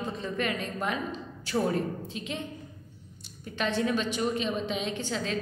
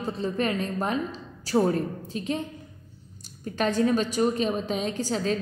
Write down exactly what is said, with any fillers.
पुतलों पे अनेक बार छोड़े। ठीक है, पिताजी ने बच्चों को क्या बताया कि सदैव